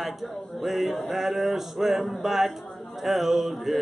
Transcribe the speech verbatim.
We better swim back, L J.